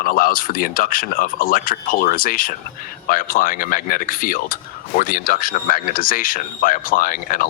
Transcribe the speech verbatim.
allows for the induction of electric polarization by applying a magnetic field, or the induction of magnetization by applying an